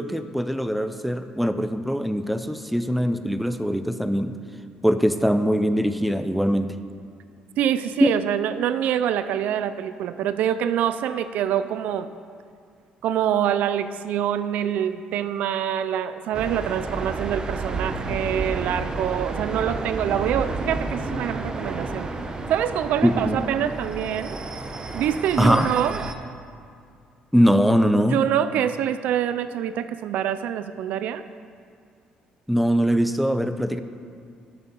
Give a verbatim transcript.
que puede lograr ser, bueno, por ejemplo, en mi caso, sí es una de mis películas favoritas también, porque está muy bien dirigida, igualmente. Sí, sí, sí, o sea, no, no niego la calidad de la película, pero te digo que no se me quedó como, como la lección, el tema, la, ¿sabes? La transformación del personaje, el arco, o sea, no lo tengo, la voy a... Fíjate que es una gran recomendación. ¿Sabes con cuál me pasó apenas también? ¿Viste Juno? Ajá. No, no, no. Juno, que es la historia de una chavita que se embaraza en la secundaria. No, no la he visto. A ver, platica.